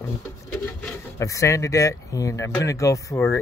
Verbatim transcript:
I've sanded it, and I'm gonna go for